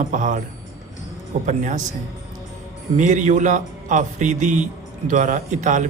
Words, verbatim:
पहाड़ उपन्यास हैं। मीर योला आफरीदी द्वारा इतालवी